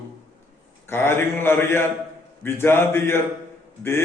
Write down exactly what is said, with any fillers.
കാര്യങ്ങൾ അറിയാൻ വിജാതീയർ